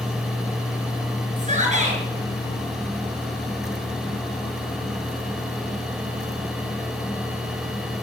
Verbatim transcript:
(no speech)